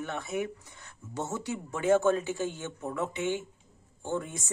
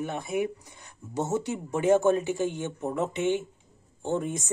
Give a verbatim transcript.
है। बहुत ही बढ़िया क्वालिटी का ये प्रोडक्ट है और इस